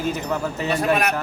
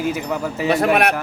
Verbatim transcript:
Hindi ka papantay yan guys.